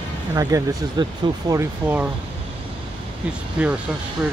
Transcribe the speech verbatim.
And again, this is the two forty-four East Pearson Street